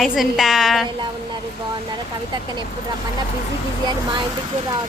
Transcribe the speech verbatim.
ఎలా ఉన్నారు? బాగున్నారు? కవిత అక్కని ఎప్పుడు రమ్మన్నా బిజీ బిజీ అని మా ఇంటికి రావట్లేదు.